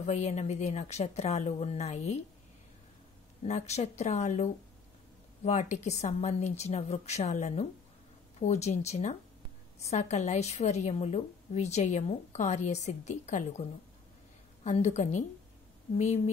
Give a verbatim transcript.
ఇరవై ఎనిమిది నక్షత్రాలు ఉన్నాయి. నక్షత్రాలు వాటికి సంబంధించిన వృక్షాలను పూజించిన సకలైశ్వర్యములు, విజయము, కార్యసిద్ధి కలుగును. అందుకని మీ